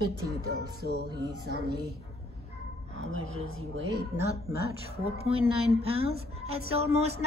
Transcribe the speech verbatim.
petite also. He's only, how much does he weigh? Not much, four point nine pounds. That's almost